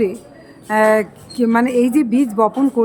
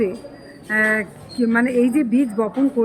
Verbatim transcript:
মানে এই যে বীজ বপন